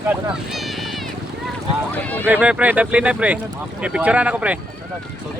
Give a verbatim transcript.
Pre, pre, pre, dapli na pre. Pipicturean ako pre.